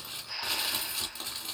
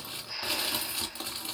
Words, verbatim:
(no speech)